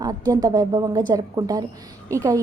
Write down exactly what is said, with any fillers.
అత్యంత వైభవంగా జరుపుకుంటారు. ఇక